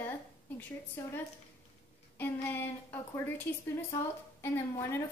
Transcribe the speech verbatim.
Make sure it's soda. And then a quarter teaspoon of salt, and then one and a